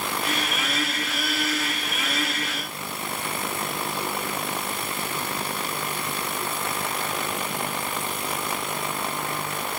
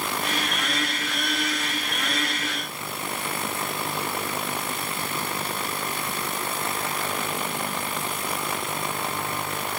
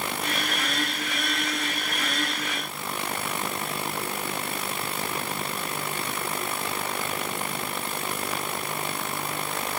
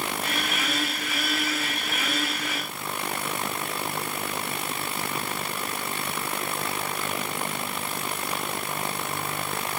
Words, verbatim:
(no speech)